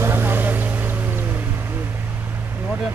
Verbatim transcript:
ನೋಡಿ